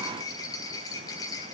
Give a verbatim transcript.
(no speech)